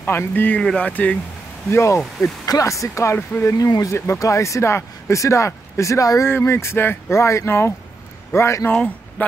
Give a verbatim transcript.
and deal with that thing. Yo, it's classical for the music because you see that, you see that, you see that remix there right now, right now.